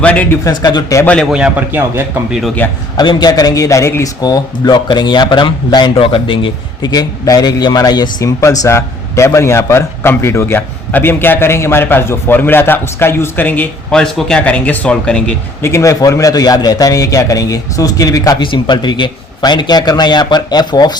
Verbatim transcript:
Divided difference का जो table है वो यहाँ पर क्या हो गया, कंप्लीट हो गया। अभी हम क्या करेंगे, डायरेक्टली इसको ब्लॉक करेंगे, यहाँ पर हम लाइन ड्रॉ कर देंगे, ठीक है। डायरेक्टली हमारा ये सिंपल सा टेबल यहाँ पर कंप्लीट हो गया। अभी हम क्या करेंगे, हमारे पास जो फॉर्मूला था उसका यूज़ करेंगे और इसको क्या करेंगे, सॉल्व करेंगे। लेकिन वह फॉर्मूला तो याद रहता है नहीं, ये क्या करेंगे। सो उसके लिए भी काफ़ी सिंपल तरीके, फाइंड क्या करना है यहाँ पर, एफ ऑफ